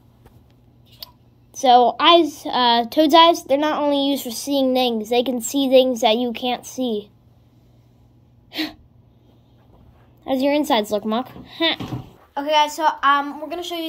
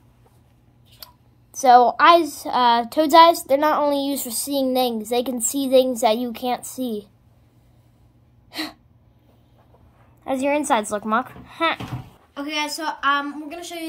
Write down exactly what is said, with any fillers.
So eyes, uh, Toad's eyes, they're not only used for seeing things, they can see things that you can't see. How's your insides look, Muck? Okay guys, so um, we're going to show you